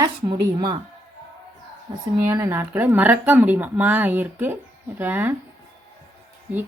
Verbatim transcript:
முடியுமா, பசுமையான நாட்களை மறக்க முடியுமா. மா இருக்குது, ர